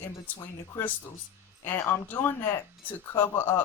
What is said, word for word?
in between the crystals. And I'm doing that to cover up